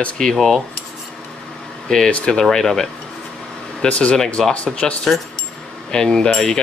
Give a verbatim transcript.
This keyhole is to the right of it. This is an exhaust adjuster, and uh, you guys